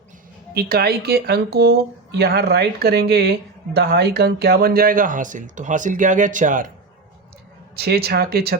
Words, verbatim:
इकाई के अंक को यहाँ राइट करेंगे, दहाई का अंक क्या बन जाएगा? हासिल। तो हासिल क्या आ गया? चार। छः छः के